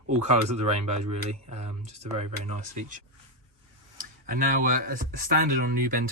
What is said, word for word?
all colours of the rainbows really. Um, just a very, very nice feature. And now uh, a standard on New Ben